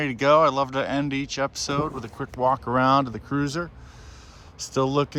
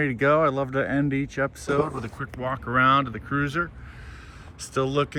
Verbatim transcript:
Ready to go. I love to end each episode with a quick walk around to the cruiser. Still looking